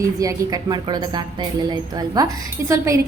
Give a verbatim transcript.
ಈಸಿಯಾಗಿ ಕಟ್ ಮಾಡ್ಕೊಳ್ಳೋದಕ್ಕೆ ಆಗ್ತಾ ಇರಲಿಲ್ಲ ಇತ್ತು ಅಲ್ವಾ. ಇದು ಸ್ವಲ್ಪ